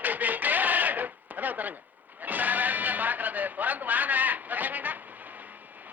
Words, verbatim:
தரங்க. திறந்து வாங்க.